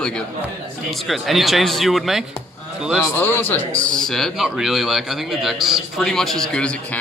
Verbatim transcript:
Really good. It's great. Any changes you would make to the list? Um, other ones I said, not really. Like I think the deck's pretty much as good as it can.